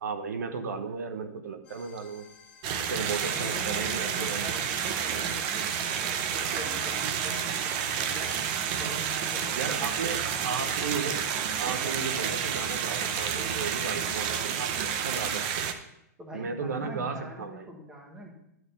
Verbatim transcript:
हाँ भाई, मैं तो गा लूंगा यार, मेरे को तो लगता है मैं गा लूंगा। चलो बहुत अच्छा लगता है भाई, मैं आपको गाना। यार आपने आपने मुझे आपने मुझे पहले से गाना गा रखा है, तो मुझे वही तारीफ बोल रहा है कि आपने अच्छा गा रखा है। तो भाई मैं तो गाना गाना गा सकता गाना हूँ भाई। देखो गाना